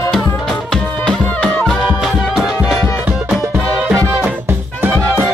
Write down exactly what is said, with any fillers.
(no speech)